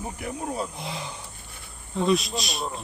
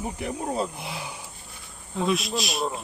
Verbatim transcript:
뭐 깨물어가지고. 아, 너 씨.